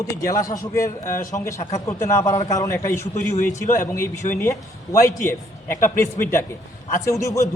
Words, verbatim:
জেলা শাসকের সঙ্গে সাক্ষাৎ করতে না পারার কারণে একটা ইস্যু তৈরি হয়েছিল এবং এই বিষয় নিয়ে ওয়াইটিএফ একটা প্রেস মিট ডাকে। আজকে উদয়পুরে